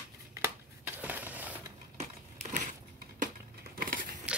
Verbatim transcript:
(no speech)